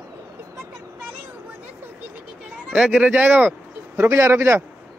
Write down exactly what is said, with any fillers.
ए गिर जाएगा वो, रुक जा रुक जा।